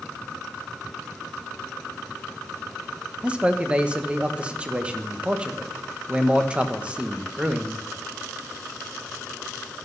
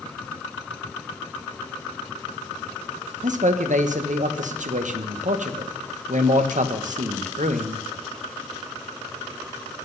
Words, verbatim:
I spoke evasively of the situation in Portugal, where more trouble seemed brewing.